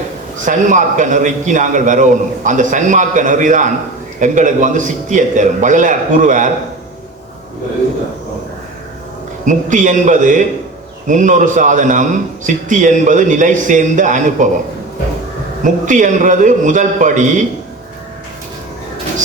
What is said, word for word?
சன்மார்க்க நெறிக்கு நாங்கள் வரணும். அந்த சன்மார்க்க நெறி தான் எங்களுக்கு வந்து சித்தியை தரும். வள்ளலார் கூறுவார், முக்தி என்பது முன்னொரு சாதனம், சித்தி என்பது நிலை சேர்ந்த அனுபவம். முக்தி என்றது முதல் படி,